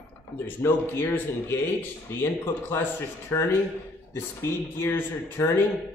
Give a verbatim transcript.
There's no gears engaged. The input cluster's turning. The speed gears are turning.